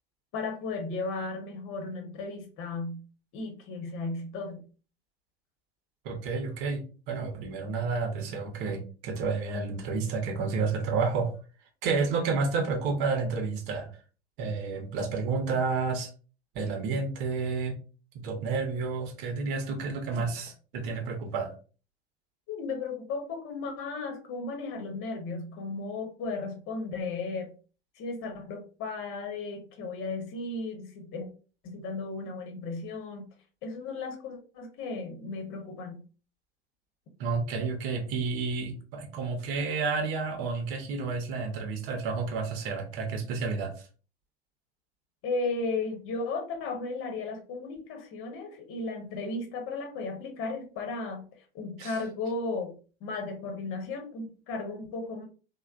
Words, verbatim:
para poder llevar mejor una entrevista y que sea exitosa. Ok, ok. Bueno, primero nada, deseo que, que te vaya bien en la entrevista, que consigas el trabajo. ¿Qué es lo que más te preocupa de la entrevista? Eh, las preguntas, el ambiente, tus nervios. ¿Qué dirías tú que es lo que más te tiene preocupado? Y me preocupa un poco más cómo manejar los nervios, cómo poder responder sin estar preocupada de qué voy a decir, si te- estoy dando una buena impresión. Esas son las cosas que me preocupan. Ok, ok. ¿Y como qué área o en qué giro es la entrevista de trabajo que vas a hacer? ¿A qué especialidad? Eh, yo trabajo en el área de las comunicaciones y la entrevista para la que voy a aplicar es para un cargo más de coordinación, un cargo un poco más.